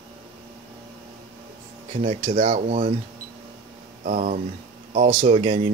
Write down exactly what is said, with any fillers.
connect to that one. Um, also, again, you